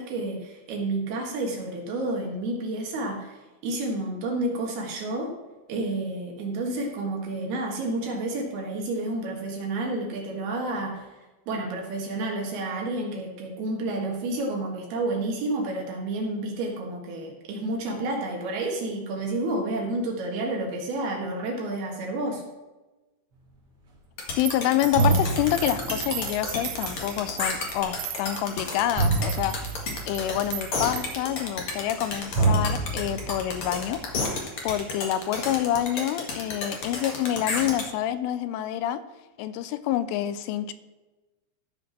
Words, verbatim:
que en mi casa y sobre todo en mi pieza hice un montón de cosas yo, eh, entonces como que nada, sí, muchas veces por ahí si ves un profesional que te lo haga, bueno, profesional, o sea, alguien que, que cumpla el oficio como que está buenísimo, pero también, viste, como que es mucha plata y por ahí si, como decís vos, ves algún tutorial o lo que sea, lo re podés hacer vos. Sí, totalmente. Aparte siento que las cosas que quiero hacer tampoco son oh, tan complicadas. O sea, eh, bueno, me pasa que me gustaría comenzar eh, por el baño, porque la puerta del baño eh, es de melamina, ¿sabes? No es de madera, entonces como que se hinchó